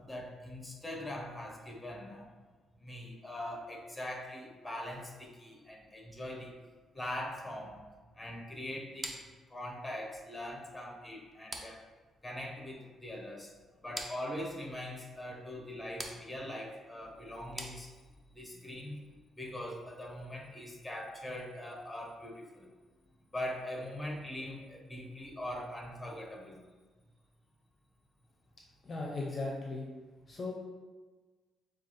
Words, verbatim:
that Instagram has given me uh, exactly balance the key and enjoy the platform and create the contacts, learn from it and uh, connect with the others. But always reminds uh, to the life, real life uh, belongings the screen because the moment is captured uh, are beautiful, but a moment lived deeply or unforgettable. Yeah, exactly. So